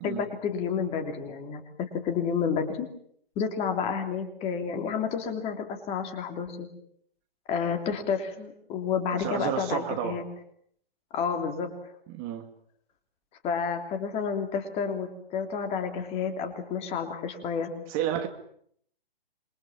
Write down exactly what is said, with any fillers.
بدك بقى تبتدي اليوم من بدري، يعني هتحتاج تبتدي اليوم من بدري وتطلع بقى هناك، يعني عما توصل مثلا هتبقى الساعة عشرة حداشر. آه تفطر وبعد عشان كده بقى عشرة تقعد على الصبح طبعا. الكافيهات. اه بالظبط. مم. ف... فمثلا تفطر وت- وتقعد على كافيهات او تتمشى على البحر شوية. بس ايه الاماكن